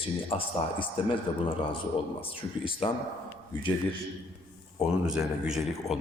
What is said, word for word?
asla istemez ve buna razı olmaz. Çünkü İslam yücedir, onun üzerine yücelik olmaz.